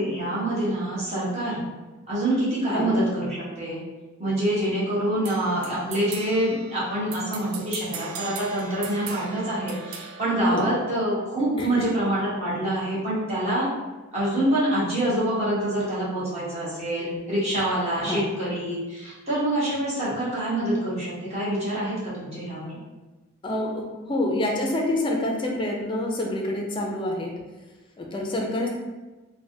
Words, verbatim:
यामध्ये ना सरकार अजून किती काय हां. मदत करू शकते? म्हणजे जेणेकरून अ, आपले जे आपण असं म्हणतो की शहरात तर आता तंत्रज्ञान वाढलंच आहे. पण हो. गावात अ, खूप म्हणजे प्रमाणात वाढलं आहे. पण त्याला अजून पण आजी-आजोबापर्यंत जर त्याला पोहोचवायचं असेल, रिक्षावाला, हां. शेतकरी, तर मग अशा वेळेस सरकार काय मदत करू शकते? काय विचार आहेत का तुमचे ह्यावर? अ, हो, याच्यासाठी सरकारचे प्रयत्न सगळीकडे चालू आहेत. तर सरकार